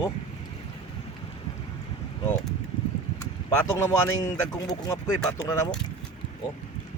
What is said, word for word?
Oh. Oh. Patong na mo aning dagkong bukong apkoy, patong na namo. Oh.